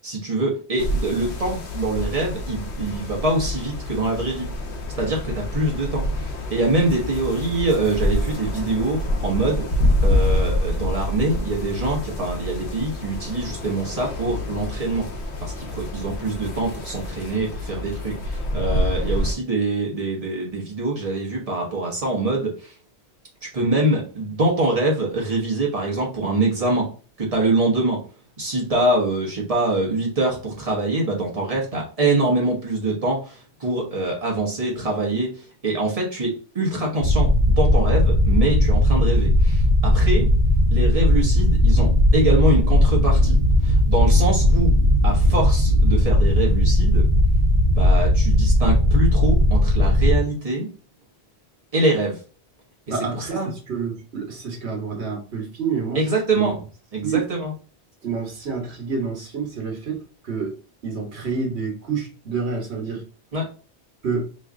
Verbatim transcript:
si tu veux. Et le temps dans les rêves, il ne va pas aussi vite que dans la vraie vie. C'est-à-dire que tu as plus de temps. Et il y a même des théories, euh, j'avais vu des vidéos en mode, euh, dans l'armée, il y a des gens, qui, enfin, il y a des pays qui utilisent justement ça pour l'entraînement. Parce qu'ils ont plus de temps pour s'entraîner, pour faire des trucs. Euh, il y a aussi des, des, des, des vidéos que j'avais vues par rapport à ça en mode, tu peux même, dans ton rêve, réviser par exemple pour un examen que tu as le lendemain. Si tu as, euh, je sais pas, huit heures pour travailler, bah, dans ton rêve, tu as énormément plus de temps pour euh, avancer, travailler. Et en fait, tu es ultra conscient dans ton rêve, mais tu es en train de rêver. Après, les rêves lucides, ils ont également une contrepartie. Dans le sens où, à force de faire des rêves lucides, bah, tu distingues plus trop entre la réalité et les rêves. Et bah c'est pour ça. C'est ce que c'est ce qu'a abordé un peu le film. Et moi, exactement, ce qui, exactement. Ce qui m'a aussi intrigué dans ce film, c'est le fait qu'ils ont créé des couches de rêves. Ça veut dire ouais. que